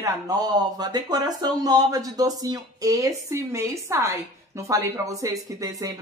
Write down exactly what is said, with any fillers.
nova, decoração nova de docinho esse mês sai. Não falei pra vocês que dezembro